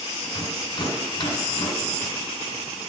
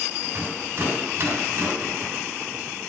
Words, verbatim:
(no speech)